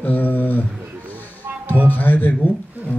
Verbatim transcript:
어, 더 가야 되고 어,